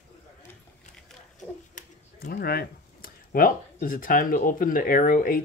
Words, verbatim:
All right. Well, is it time to open the Aero eight?